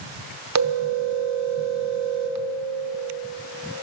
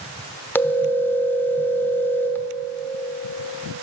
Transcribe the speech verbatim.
(no speech)